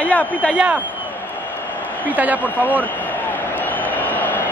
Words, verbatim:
Ya, pita ya. Pita ya, por favor.